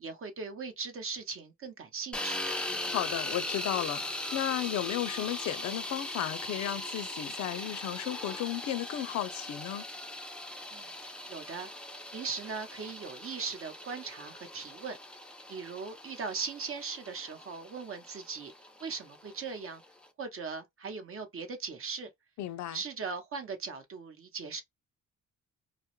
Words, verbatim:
也会对未知的事情更感兴趣。好的，我知道了。那有没有什么简单的方法可以让自己在日常生活中变得更好奇呢？有的，平时呢可以有意识的观察和提问，比如遇到新鲜事的时候，问问自己为什么会这样，或者还有没有别的解释，明白。试着换个角度理解